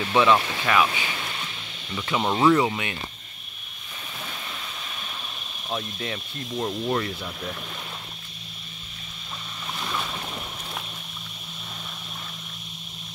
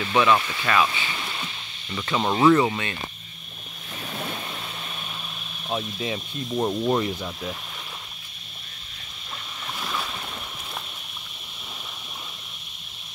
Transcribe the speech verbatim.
your butt off the couch and become a real man. All you damn keyboard warriors out there.